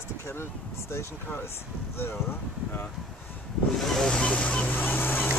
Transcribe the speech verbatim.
The cattle station car is there, huh? Yeah.